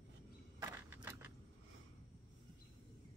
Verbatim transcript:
(no speech)